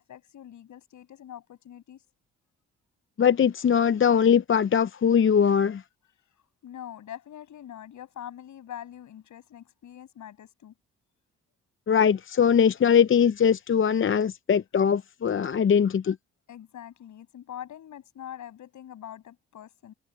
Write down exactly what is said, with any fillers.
affects your legal status and opportunities? But it's not the only part of who you are. No, definitely not. Your family, value, interest, and experience matters too. Right, so nationality is just one aspect of uh, identity. Exactly. It's important, but it's not everything about a person.